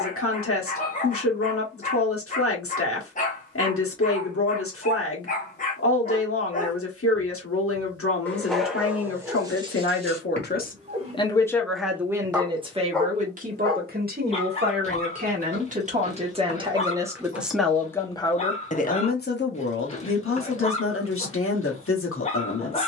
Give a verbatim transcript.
A contest who should run up the tallest flagstaff and display the broadest flag. All day long there was a furious rolling of drums and twanging of trumpets in either fortress, and whichever had the wind in its favor would keep up a continual firing of cannon to taunt its antagonist with the smell of gunpowder. The elements of the world, the apostle does not understand the physical elements.